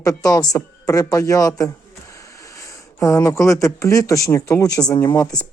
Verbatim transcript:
Питався припаяти. Но коли ти пліточник, то краще займатися